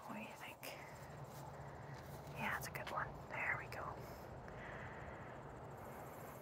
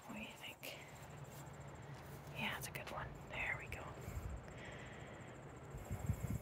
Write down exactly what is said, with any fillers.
What do you think? Yeah, it's a good one. There we go.